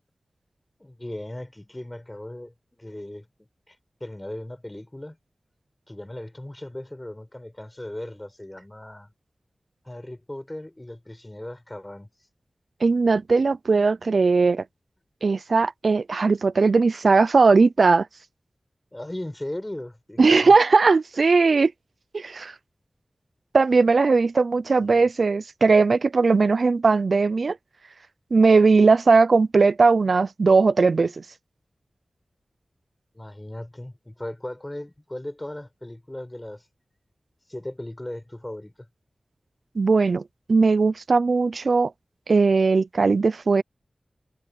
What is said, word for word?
Bien, aquí que me acabo de, de terminar de ver una película que ya me la he visto muchas veces, pero nunca me canso de verla. Se llama Harry Potter y el prisionero de Azkaban. Ay, no te lo puedo creer. Esa, eh, Harry Potter es de mis sagas favoritas. Ay, ¿en serio? Sí. Sí, también me las he visto muchas veces. Créeme que por lo menos en pandemia me vi la saga completa unas dos o tres veces. Imagínate. ¿Y cuál, cuál, cuál es- cuál de todas las películas de las siete películas es tu favorita? Bueno, me gusta mucho eh, El Cáliz de Fuego.